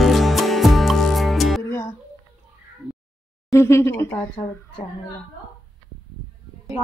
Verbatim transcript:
बहुत अच्छा बच्चा है।